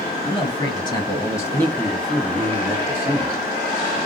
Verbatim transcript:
I'm not afraid to tackle almost any kind of food and even like the food.